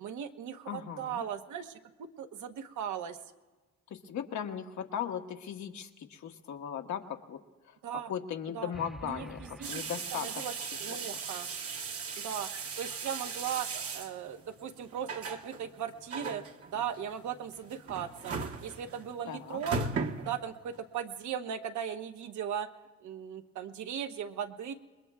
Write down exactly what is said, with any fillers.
Мне не Ага. хватало, знаешь, я как будто задыхалась. То есть тебе прям не хватало, ты физически чувствовала, да, как вот Да, какое-то да, мне недомогание, как физически недостаток было чего-то. плохо. Да, то есть я могла, э, допустим, просто в закрытой квартире, да, я могла там задыхаться. Если это было метро, Так. да, там какое-то подземное, когда я не видела м, там деревьев, воды,